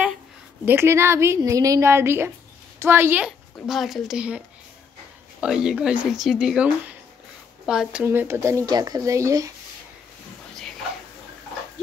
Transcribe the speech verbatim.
देख लेना, अभी नहीं नहीं डाल रही है। तो आइए बाहर चलते हैं। और ये गाइस एक चीज़ दिखाऊं, बाथरूम में पता नहीं क्या कर रहा है ये।